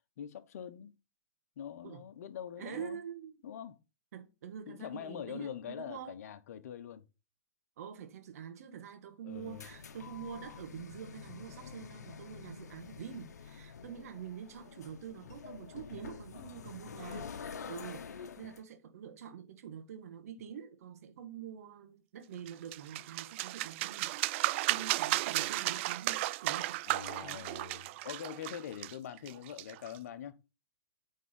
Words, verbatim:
Lên Sóc Sơn, nó Ôi. nó biết đâu đấy nó đúng không? Ừ, thật ra Chẳng may nó thì mở đấy ra là đường cái đúng là rồi. cả nhà cười tươi luôn. Ồ, phải xem dự án chứ, thật ra thì tôi không mua Ừ. tôi không mua đất ở Bình Dương hay là mua Sóc Sơn đâu, mà tôi mua nhà dự án ở Vin. Tôi nghĩ là mình nên chọn chủ đầu tư nó tốt hơn một chút, nếu mà còn không còn mua nhà ừ. Nên là tôi sẽ lựa chọn những cái chủ đầu tư mà nó uy tín, còn sẽ không mua đất nền mà được bảo là à sắp có dự án ok ok thế để để tôi bàn thêm với vợ cái, cảm ơn bà nhé.